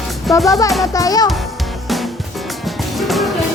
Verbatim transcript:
Bababa na tayo.